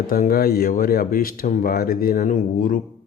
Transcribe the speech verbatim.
ఖచ్చితంగా ఎవరి అభీష్టం వారిదేనని ఊరు